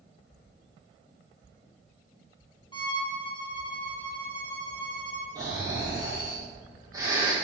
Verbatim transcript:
(no speech)